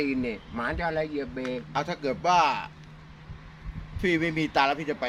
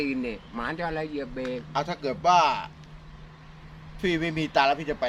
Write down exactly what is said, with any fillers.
ตีนเนี่ยหมาจะอะไรเหยียบเบรกเอาถ้าเกิดว่าพี่ไม่มีตาแล้วพี่จะไป